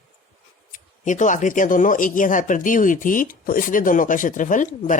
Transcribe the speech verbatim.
ये तो आकृतियां दोनों एक ही आधार पर दी हुई थी, तो इसलिए दोनों का क्षेत्रफल बराबर